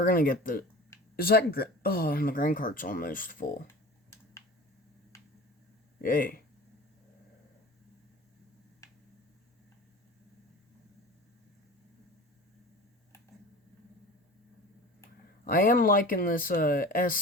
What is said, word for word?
We're gonna get the... Is that... Gra oh, my grain cart's almost full. Yay. I am liking this uh, S